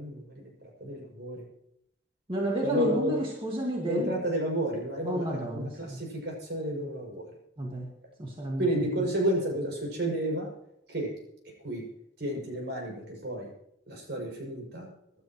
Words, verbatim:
numeri del tratta dei lavori. Non avevano i numeri, scusami, del tratta dei lavori, non avevano oh, una, una classificazione dei loro lavori. Vabbè, non sarà Quindi di conseguenza cosa succedeva? Che, e qui tienti le mani perché poi la storia è finita,